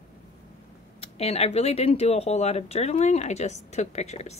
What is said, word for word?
And I really didn't do a whole lot of journaling. I just took pictures.